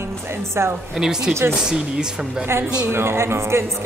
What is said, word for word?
And so and he was taking just, C Ds from vendors. And, he, no, and no, he's getting